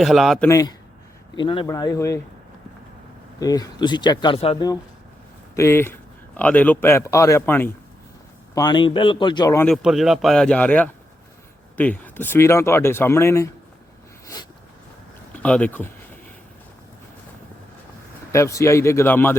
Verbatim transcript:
ਹਾਲਾਤ ਨੇ ਇਹਨਾਂ ਨੇ ਬਣਾਏ ਹੋਏ ਤੇ ਤੁਸੀਂ ਚੈੱਕ ਕਰ ਸਕਦੇ ਹੋ। ਤੇ ਆਹ ਦੇਖ ਲਓ ਪੈਪ ਆ ਰਿਹਾ ਪਾਣੀ ਪਾਣੀ ਬਿਲਕੁਲ ਚੌਲਾਂ ਦੇ ਉੱਪਰ ਜਿਹੜਾ ਪਾਇਆ ਜਾ ਰਿਹਾ ਤੇ ਤਸਵੀਰਾਂ ਤੁਹਾਡੇ ਸਾਹਮਣੇ ਨੇ। ਆਹ ਦੇਖੋ ਐਫ ਸੀ ਆਈ ਦੇ ਗੋਦਾਮਾਂ ਦੇ